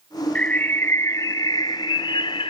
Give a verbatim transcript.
(no speech)